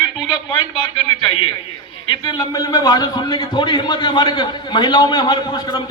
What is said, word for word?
To the point बात करनी चाहिए। इतने लंबे लंबे भाषण सुनने की थोड़ी हिम्मत है हमारे महिलाओं में, हमारे पुरुष कर्मचारी